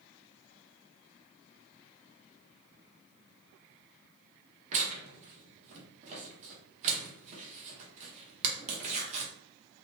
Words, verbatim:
(no speech)